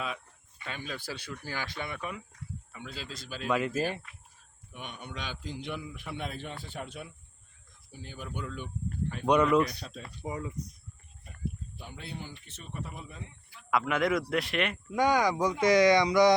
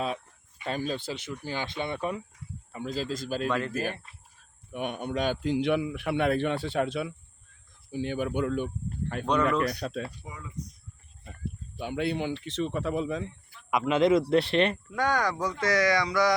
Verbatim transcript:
Time ল্যাপসের shoot নিয়ে আসলাম। এখন আমরা যাইতেছি বাড়ি দিয়ে। তো আমরা তিনজন, সামনে আরেকজন আছে, চারজন। উনি এবার বড় লোক, বড় লোক সাথে বড় লোক। তো আমরা ইমন কিছু কথা বলবেন আপনাদের উদ্দেশ্যে? না বলতে আমরা